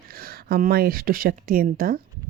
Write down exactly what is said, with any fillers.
ಅಮ್ಮ ಎಷ್ಟು ಶಕ್ತಿ ಅಂತ.